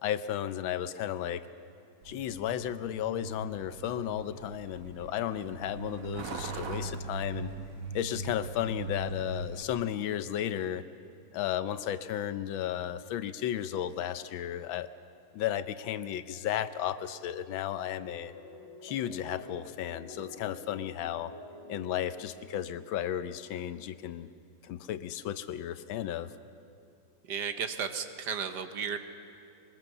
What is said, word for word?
iPhones, and I was kinda like, "Geez, why is everybody always on their phone all the time?" And, you know, I don't even have one of those, it's just a waste of time, and it's just kind of funny that, uh, so many years later, uh, once I turned, uh, thirty-two years old last year, I then I became the exact opposite, and now I am a huge Apple fan, so it's kind of funny how in life, just because your priorities change, you can completely switch what you're a fan of. Yeah, I guess that's kind of a weird